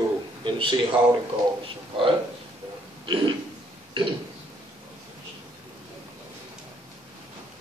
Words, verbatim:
and see how it goes. All right?